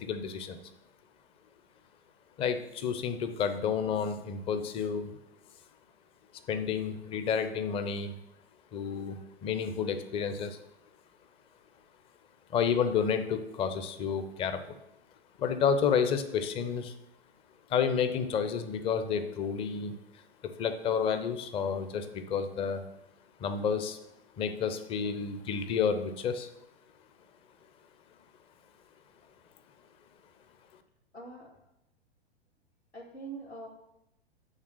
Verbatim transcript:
ethical decisions, like choosing to cut down on impulsive spending, redirecting money to meaningful experiences, or even donate to causes you care about. But it also raises questions: are we making choices because they truly reflect our values, or just because the numbers make us feel guilty or riches? Uh, I think uh,